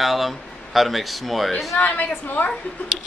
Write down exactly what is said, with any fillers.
How to make s'mores. You know how to make a s'more?